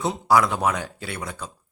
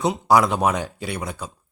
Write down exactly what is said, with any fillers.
அனைவருக்கும் ஆனந்தமான இறைவணக்கம்.